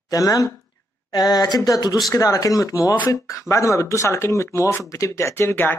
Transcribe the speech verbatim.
تمام. آه تبدأ تدوس كده على كلمة موافق. بعد ما بتدوس على كلمة موافق بتبدأ ترجع